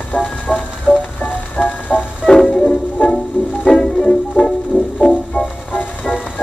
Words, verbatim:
(no speech)